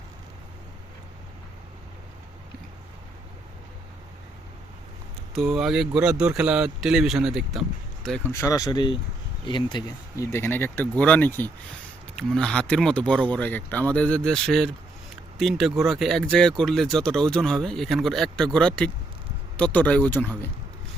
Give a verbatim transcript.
তো আগে ঘোড়ার দৌড় খেলা টেলিভিশনে দেখতাম, তো এখন সরাসরি এখান থেকে এই দেখেন এক একটা ঘোড়া নাকি মানে হাতির মতো বড় বড় এক একটা। আমাদের যে দেশের তিনটে ঘোড়াকে এক জায়গায় করলে যতটা ওজন হবে, এখানকার একটা ঘোড়া ঠিক ততটাই ওজন হবে।